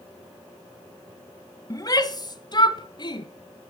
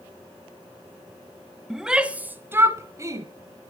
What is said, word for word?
Mister P